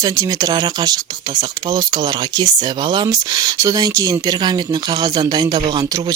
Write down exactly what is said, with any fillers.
сантиметр ара қашықтықта полоскаларға кесіп аламыз. Содан кейін пергаментный қағаздан дайындап алған трубочка